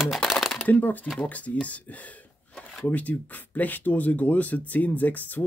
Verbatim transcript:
eine Tinbox. Die Box, die ist, glaube ich, die Blechdose Größe zehn sechs zwei